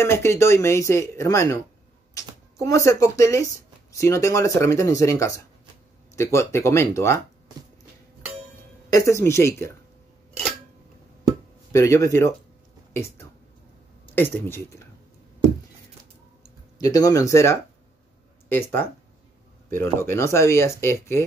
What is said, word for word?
Me ha escrito y me dice, hermano, ¿cómo hacer cócteles si no tengo las herramientas necesarias en casa? Te, te comento, ¿ah? ¿eh? Este es mi shaker. Pero yo prefiero esto. Este es mi shaker. Yo tengo mi oncera, esta, pero lo que no sabías es que